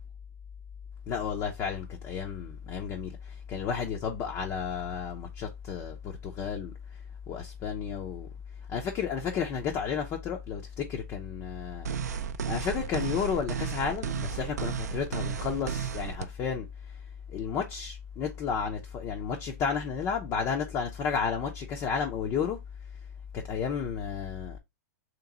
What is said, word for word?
لا والله فعلا كانت ايام ايام جميله. كان الواحد يطبق على ماتشات برتغال واسبانيا و... انا فاكر انا فاكر احنا جت علينا فتره لو تفتكر، كان انا فاكر كان يورو ولا كاس عالم، بس احنا كنا في فترتها بنخلص يعني حرفيا الماتش نطلع نتف... يعني الماتش بتاعنا احنا نلعب بعدها نطلع نتفرج على ماتش كاس العالم او اليورو. كانت ايام